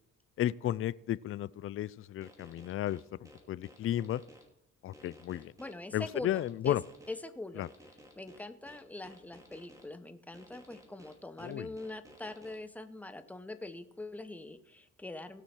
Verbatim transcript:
El conecte con la naturaleza, salir a caminar, disfrutar un poco del clima. Okey, muy bien. Bueno, Me ese es gustaría, uno, em, bueno, es ese es uno. claro. Me encantan las las películas, me encanta, pues, como tomarme Uy, una tarde de esas maratón de películas y quedar